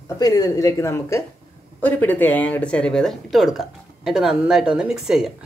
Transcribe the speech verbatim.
അപ്പോൾ ഇനി ഇതിലേക്ക് നമുക്ക് ഒരു പിടി തേങ്ങ അങ്ങോട്ട് ചിരവിയത് ഇട്ട് കൊടുക്കാം. എന്നിട്ട് നന്നായിട്ടൊന്ന് മിക്സ് ചെയ്യാം.